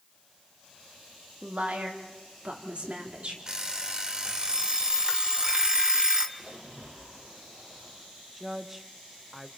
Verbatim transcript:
Liar, bakma snapish. Judge, I